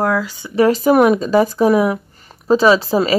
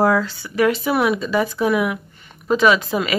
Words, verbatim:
or there's someone that's gonna put out some